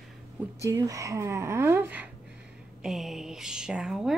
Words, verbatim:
We do have a shower.